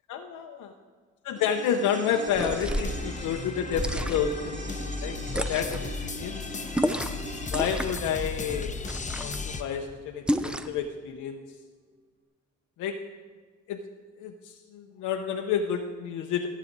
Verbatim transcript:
Ah, ah, ah. So that is not my priority to go to the depth of the ocean. Like for that experience, why would I want to buy such an expensive experience? Like it's it's not gonna be a good use it